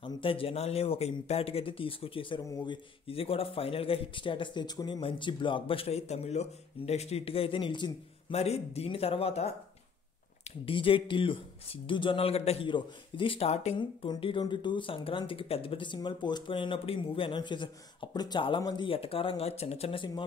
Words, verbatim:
అంతా జనాల్ని ఒక ఇంపాక్ట్గా అయితే తీసుకొచ్చేసారు మూవీ. ఇది కూడా ఫైనల్గా హిట్ స్టేటస్ తెచ్చుకుని మంచి బ్లాక్ బస్టర్ అయ్యి తమిళ్లో ఇండస్ట్రీ హిట్గా అయితే నిలిచింది. మరి దీని తర్వాత డీజే టిల్లు, సిద్ధు జొన్నలగడ్డ హీరో. ఇది స్టార్టింగ్ ట్వంటీ ట్వంటీ టూ సంక్రాంతికి పెద్ద పెద్ద సినిమాలు పోస్ట్ పోన్ అయినప్పుడు ఈ మూవీ అనౌన్స్ చేశారు. అప్పుడు చాలామంది ఎటకారంగా చిన్న చిన్న సినిమాలు